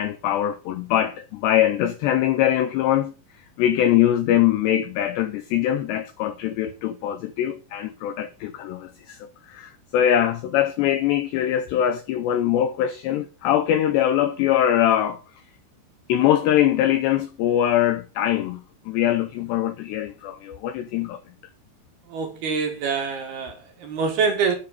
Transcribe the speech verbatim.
and powerful, but by understanding their influence, we can use them make better decisions that contribute to positive and productive conversation. So yeah, so that's made me curious to ask you one more question. How can you develop your uh, emotional intelligence over time? We are looking forward to hearing from you. What do you think of it? Okay, the emotional